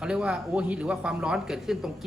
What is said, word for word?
เขาเรียกว่าโอเวอร์ฮีทหรือว่าความร้อนเกิดขึ้นตรง